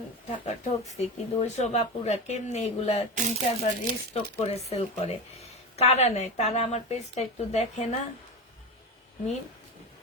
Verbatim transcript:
টাকা ঠকছি, কিন্তু ওইসব আপুরা কেমনে এগুলা তিন চারবার রিস্টক করে সেল করে, কারা নেয় তারা আমার পেজটা একটু দেখে না।